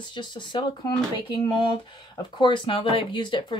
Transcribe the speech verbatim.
It's just a silicone baking mold. Of course, now that I've used it for